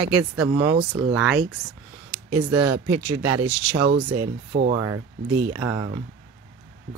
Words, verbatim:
gets the most likes is the picture that is chosen for the um,